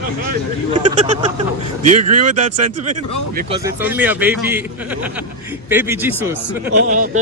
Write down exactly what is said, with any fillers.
Do you agree with that sentiment? Because it's only a baby, baby Jesus.